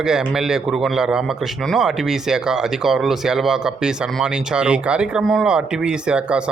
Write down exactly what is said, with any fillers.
MLA Kurugondla రామకృష్ణను అటవీ శాఖ అధికారులు శాల్వా కప్పి సన్మానించారు. ఈ కార్యక్రమంలో అటవీ శాఖ